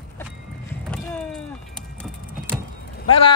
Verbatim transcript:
拜拜。